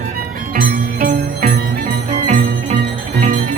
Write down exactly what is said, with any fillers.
(no speech)